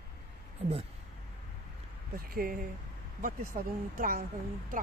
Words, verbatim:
Vabbè. Perché infatti è stato un tra... un tra